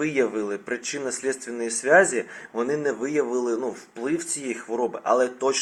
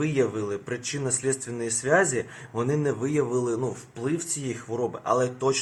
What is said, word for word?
виявили причинно-слідственної зв'язі, вони не виявили ну, вплив цієї хвороби, але точно